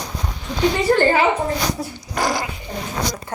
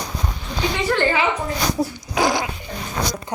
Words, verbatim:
ছুটি পেয়েছিলে?